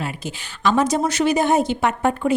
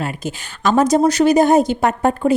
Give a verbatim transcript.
আর কি। আমার যেমন সুবিধা হয় কি পাট পাট করে